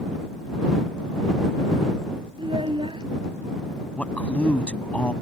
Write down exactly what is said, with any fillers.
What clue to all